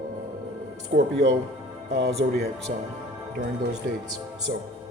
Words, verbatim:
Scorpio uh, zodiac sign during those dates. So